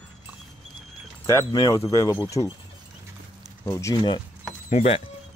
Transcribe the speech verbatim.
That mail is available too. So G-Net, move back.